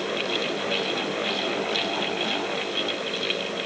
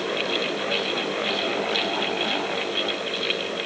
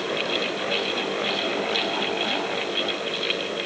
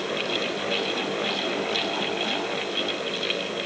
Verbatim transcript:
(no speech)